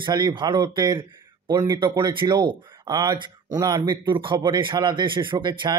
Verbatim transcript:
শালী ভারতের পরিণত করেছিল। আজ ওনার মৃত্যুর খবরে সারা দেশে শোকের ছায়া